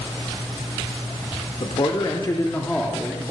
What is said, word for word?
The porter entered in the hall.